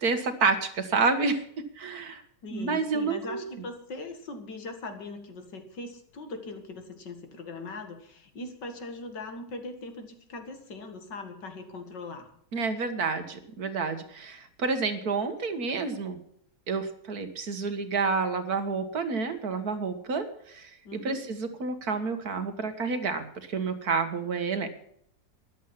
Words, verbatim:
ter essa tática, sabe. Sim, Mas eu sim, não mas eu acho que con você subir já sabendo que você fez tudo aquilo que você tinha se programado, isso vai te ajudar a não perder tempo de ficar descendo, sabe, para recontrolar. É verdade, verdade. Por exemplo, ontem mesmo, eu falei: "Preciso ligar lavar-roupa, né, para lavar roupa, e Uhum. preciso colocar o meu carro para carregar", porque o meu carro é elétrico.